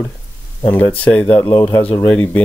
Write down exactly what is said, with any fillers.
and let's say that load has already been